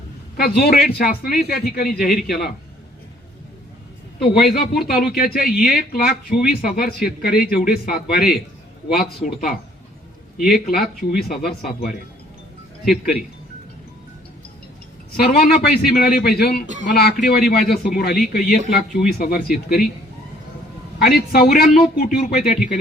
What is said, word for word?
का जो रेट शासनाने त्या ठिकाणी जाहीर केला तो वैजापूर तालुक्याच्या एक लाख चोवीस हजार शेतकरी जेवढे सातबारे वाद सोडता एक लाख चोवीस हजार सातबारे शेतकरी सर्वांना पैसे मिळाले पाहिजे। मला आकडेवारी माझ्या समोर आली की एक लाख चोवीस हजार शेतकरी आणि चौऱ्याण्णव कोटी रुपये त्या ठिकाणी